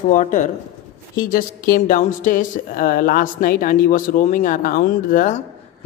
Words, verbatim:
water. He just came downstairs uh, last night and he was roaming around the